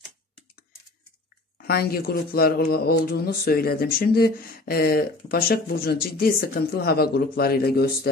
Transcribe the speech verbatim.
hangi gruplar olduğunu söyledim. Şimdi e, Başak Burcu'nu ciddi sıkıntılı hava gruplarıyla göster.